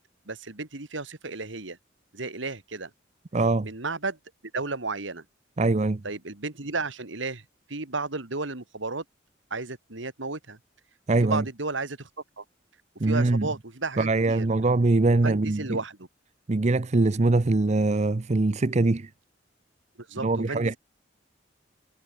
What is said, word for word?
بس البنت دي فيها صفة إلهية، زي إله كده، اه. من معبد لدولة معينة. ايوه ايوه. طيب البنت دي بقى عشان إله، في بعض الدول المخابرات عايزة إن هي تموتها، وفي ايوه بعض ايوه. الدول عايزة تخطفها، وفي امم. عصابات، وفي بقى حاجات فهي كتير. الموضوع بيبان وفان ديزل بيجي لوحده. بيجي لك في اللي اسمه ده في ال- في السكه دي، ان هو بالظبط. وفان بيحاول. ديزل